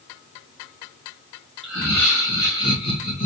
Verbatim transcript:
(no speech)